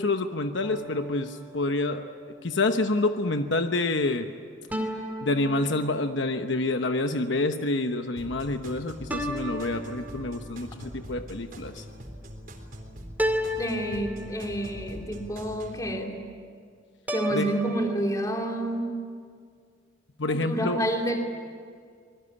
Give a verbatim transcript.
los documentales, pero pues podría, quizás si es un documental de, de animal salva, de, de vida, la vida silvestre y de los animales y todo eso, quizás sí me lo vea. Por ejemplo, me gustan mucho ese tipo de películas. De, eh, tipo que que muestren como la vida. Por ejemplo,